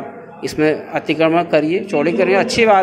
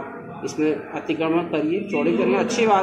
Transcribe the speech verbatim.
इसमें अतिक्रमण करिए, चौड़ी करिए, अच्छी बात